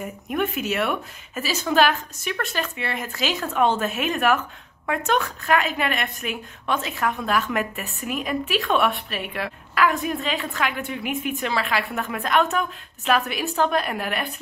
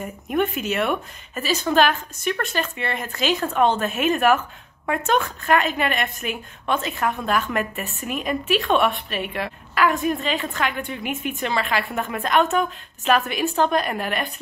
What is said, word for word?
Een nieuwe video. Het is vandaag super slecht weer. Het regent al de hele dag. Maar toch ga ik naar de Efteling. Want ik ga vandaag met Destiny en Tycho afspreken. Aangezien het regent ga ik natuurlijk niet fietsen. Maar ga ik vandaag met de auto. Dus laten we instappen en naar de Efteling.